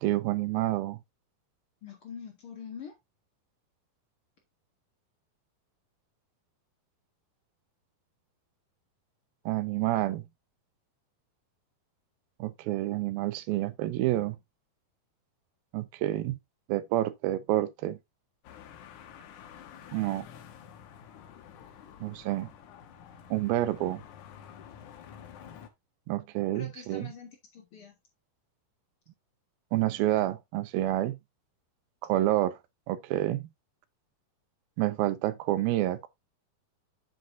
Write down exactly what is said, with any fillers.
Dibujo animado. ¿La comida por M? Animal. Ok, animal sí, apellido. Ok, deporte, deporte. No, no sé. Un verbo. Ok, Creo que esta me sí. sentí estúpida. Una ciudad, así hay. Color, ok. Me falta comida.